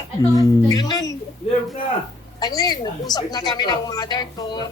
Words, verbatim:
Mm. Ganun. Ano yun, nag-usap na kami ng mother ko.